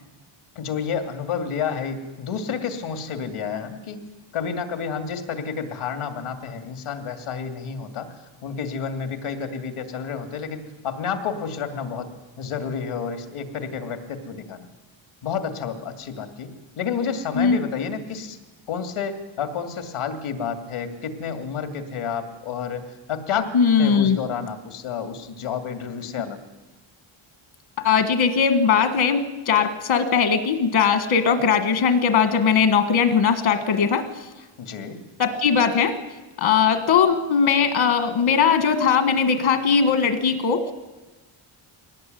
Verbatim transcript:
जो ये अनुभव लिया है दूसरे के सोच से भी लिया है कि कभी ना कभी हम जिस तरीके के धारणा बनाते हैं इंसान वैसा ही नहीं होता। उनके जीवन में भी कई गतिविधियां चल रहे होते हैं, लेकिन अपने आप को खुश रखना बहुत जरूरी है और इस एक तरीके का व्यक्तित्व दिखाना। बहुत अच्छा अच्छी बात की, लेकिन मुझे समय भी बताइए ना, किस कौन से आ, कौन से साल की बात है, कितने उम्र के थे आप और आ, क्या थे उस दौरान आप उस उस जॉब इंटरव्यू से अलग? जी देखिए, बात है चार साल पहले की, स्टेट ऑफ ग्रेजुएशन के बाद जब मैंने नौकरियां ढूंढना स्टार्ट कर दिया था जी, तब की बात है। आ, तो मैं आ, मेरा जो था, मैंने देखा कि वो लड़की को